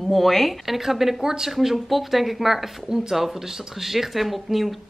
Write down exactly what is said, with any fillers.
mooi. En ik ga binnenkort zeg maar zo'n pop denk ik maar even omtoveren. Dus dat gezicht helemaal opnieuw